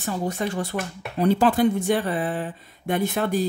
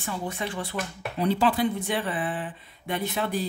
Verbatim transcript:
C'est en gros ça que je reçois. On n'est pas en train de vous dire euh, d'aller faire des,